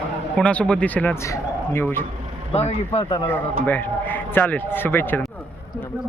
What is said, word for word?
कोणासोबत दिसेल आज नियोजन? बघा की पळताना. बरं चालेल, शुभेच्छा.